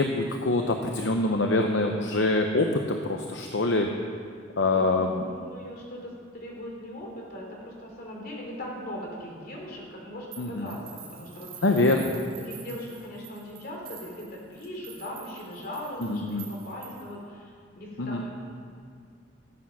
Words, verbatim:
какого-то определенного, наверное, уже опыта просто, что ли. А, Ну, думаю, что это требует не опыта, это просто на самом деле не так много таких девушек, как может Мгм. показаться. Потому что вот наверно. таких девушек, конечно, очень часто где- где-то пишут, да, мужчины жалуются, что им Мгм. попались, но вот не всегда Мгм.